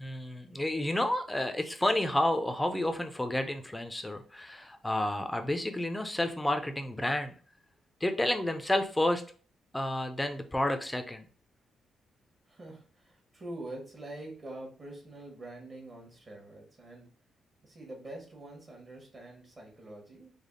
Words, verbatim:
Mm, y- you know, uh, it's funny how how we often forget influencer uh, are basically, you know, self-marketing brand. They're telling themselves first, uh, then the product second. True, it's like uh, personal branding on steroids. And see, the best ones understand psychology.